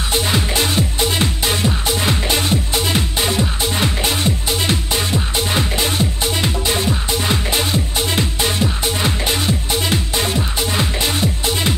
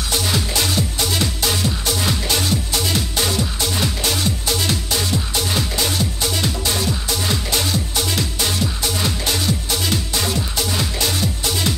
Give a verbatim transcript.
(no speech)